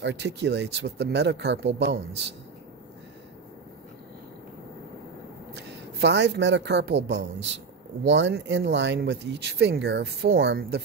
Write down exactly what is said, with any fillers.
articulates with the metacarpal bones. Five metacarpal bones, one in line with each finger, form the